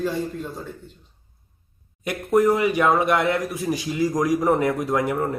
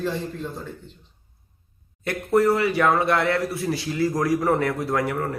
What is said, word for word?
ਆਹੀ ਅਪੀਲ ਆ ਤੁਹਾਡੇ ਅੱਗੇ। ਇੱਕ ਕੋਈ ਉਹ ਇਲਜ਼ਾਮ ਲਗਾ ਰਿਹਾ ਵੀ ਤੁਸੀਂ ਨਸ਼ੀਲੀ ਗੋਲੀ ਬਣਾਉਂਦੇ ਆ, ਕੋਈ ਦਵਾਈਆਂ ਬਣਾਉਂਦੇ